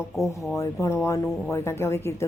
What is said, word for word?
હોય ભણવાનું હોય, કારણ કે હવે કીર્તન